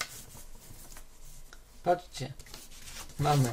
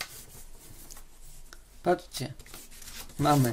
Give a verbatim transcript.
Patrzcie, mamy